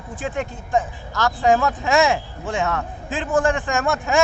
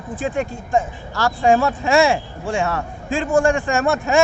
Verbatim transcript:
पूछे थे कि आप सहमत हैं, बोले हाँ, फिर बोले सहमत हैं।